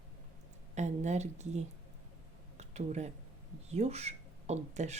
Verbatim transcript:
energii, które już odeszły.